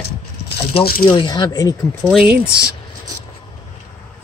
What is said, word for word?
I don't really have any complaints.